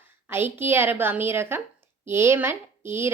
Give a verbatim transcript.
ஐக்கிய அரபு அமீரகம், Yemen, Iran,